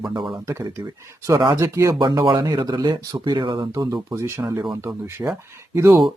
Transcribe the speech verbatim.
ಬಂಡವಾಳ ಅಂತ ಕರಿತೀವಿ. ಸೊ ರಾಜಕೀಯ ಬಂಡವಾಳನೇ ಇರೋದ್ರಲ್ಲೇ ಸುಪೀರಿಯರ್ ಆದಂತ ಒಂದು ಪೊಸಿಷನ್ ಅಲ್ಲಿ ಇರುವಂತ ಒಂದು ವಿಷಯ ಇದು.